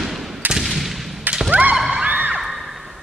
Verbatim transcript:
(no speech)